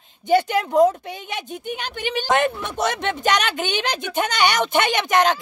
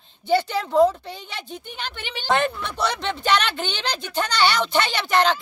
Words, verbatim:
जिस time vote पेगा जीती फिर मिल कोई बेचारा गरीब है जिथे ना है उथे ही बेचारा